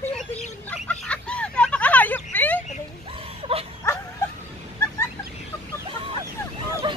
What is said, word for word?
Napakahayop eh!